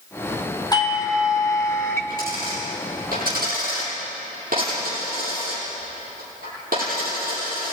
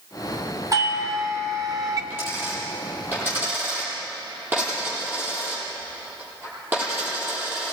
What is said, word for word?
(no speech)